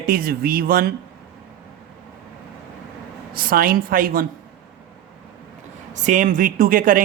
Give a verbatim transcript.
is V one sin phi one, same V to के करेंगे